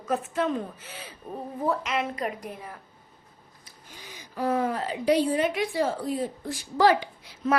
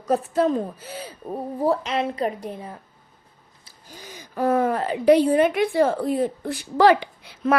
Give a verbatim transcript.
Custom हो वो and कर देना. The United but